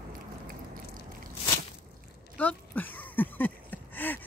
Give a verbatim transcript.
Stop.